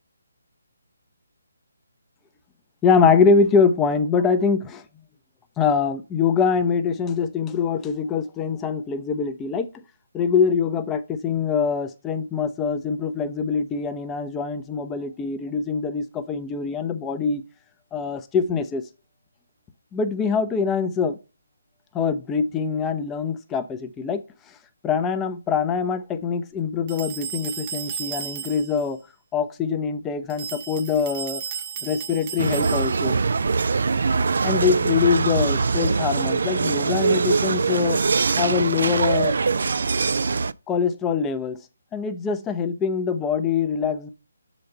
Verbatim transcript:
Yeah, I'm agree with your point, but I think uh, yoga and meditation just improve our physical strength and flexibility. Like regular yoga practicing uh, strength muscles, improve flexibility and enhance joints mobility, reducing the risk of injury and the body uh, stiffnesses. But we have to enhance uh, our breathing and lungs capacity. Like pranayama pranayama techniques improves our breathing efficiency and increase uh, oxygen intakes and support the respiratory health also, and it reduce the stress hormones. Like yoga and meditations uh, have a lower uh, cholesterol levels, and it's just uh, helping the body relax